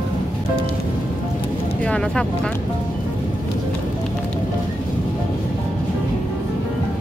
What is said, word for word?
이거 하나 사볼까?